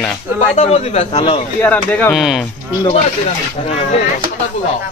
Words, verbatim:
না কথা বলবি ভালো ইয়ার দেখা সুন্দর